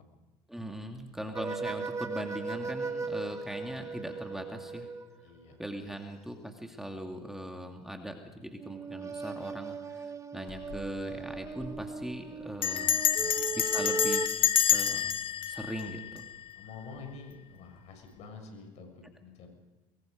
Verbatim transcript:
Mhm, kan kalau misalnya untuk perbandingan kan, eee, kayaknya tidak terbatas sih. Iya. Pilihan itu pasti selalu, mmm, ada gitu. Jadi kemungkinan besar orang nanya ke A I pun pasti, eee, bisa lebih, eee, sering gitu. Ngomong-ngomong ini, wah asik banget sih topik bicara